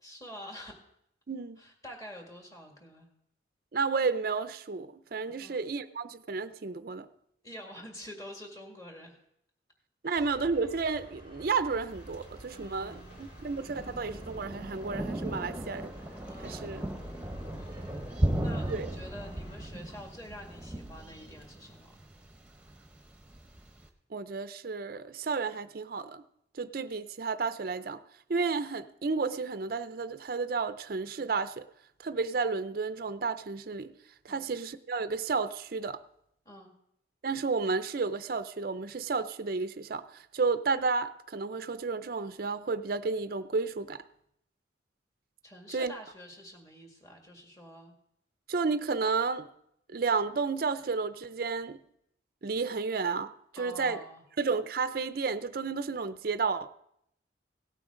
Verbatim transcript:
是吗？嗯，大概有多少个？那我也没有数，反正就是一眼望去，反正挺多的。一眼望去都是中国人。那也没有，但是有些人亚洲人很多，就什么认不出来他到底是中国人还是韩国人还是马来西亚人，还是那你对。觉得你们学校最让你喜欢的一点是什么？我觉得是校园还挺好的，就对比其他大学来讲，因为很英国其实很多大学它都它都叫城市大学，特别是在伦敦这种大城市里，它其实是没有一个校区的。嗯但是我们是有个校区的，我们是校区的一个学校，就大家可能会说这种这种学校会比较给你一种归属感。城市大学是什么意思啊？就是说，就你可能两栋教学楼之间离很远啊，就是在哦各种咖啡店，就中间都是那种街道。